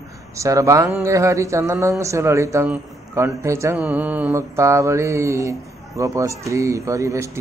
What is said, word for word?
सर्वांगे हरिचंदनं सुललितं कंठे च मुक्तावली गोपस्त्री परिवेष्टि